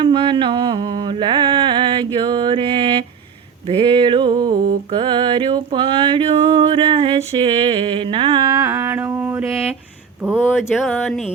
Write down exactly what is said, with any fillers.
મનો લાગ્યો રે ભેળું કર્યું પડ્યું રહેશે નાણું રે ભોજની